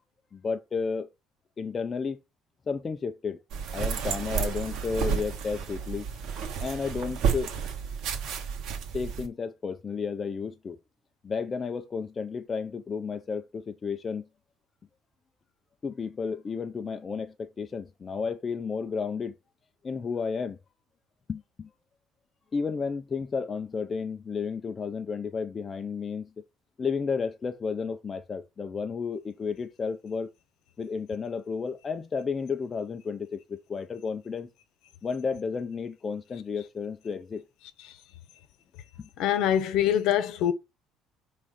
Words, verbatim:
but uh, internally something shifted. I am calmer. I don't uh, react as quickly, and I don't uh, take things as personally as I used to. Back then, I was constantly trying to prove myself to situations, to people, even to my own expectations. Now I feel more grounded in who I am. Even when things are uncertain, living two thousand twenty-five behind means living the restless version of myself, the one who equated self worth with internal approval. I am stepping into two thousand twenty-six with quieter confidence, one that doesn't need constant reassurance to exit. And I feel that so